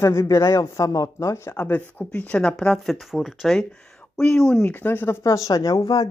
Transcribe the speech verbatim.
wybierają samotność, aby skupić się na pracy twórczej i uniknąć rozpraszania uwagi.